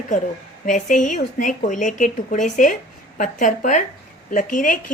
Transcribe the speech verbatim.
करो। वैसे ही उसने कोयले के टुकड़े से पत्थर पर लकीरें